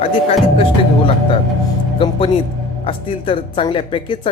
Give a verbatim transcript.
अधिकाधिक कष्ट घेऊ लागतात. कंपनीत असतील तर चांगल्या पॅकेजचा